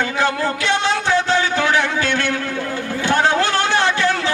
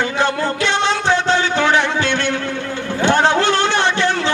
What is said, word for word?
ముఖ్యమంత్రి దళితుడంటివి